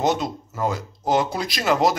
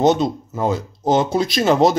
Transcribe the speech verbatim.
vodu na ovaj. O, količina vode